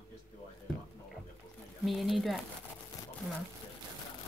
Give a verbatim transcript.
Kestivaiheilla nolla pilkku neljä. Mini-työ. Mm.